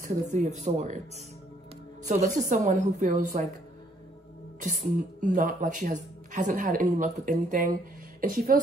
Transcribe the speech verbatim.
to the Three of Swords. So this is someone who feels like just not like she has hasn't had any luck with anything, and she feels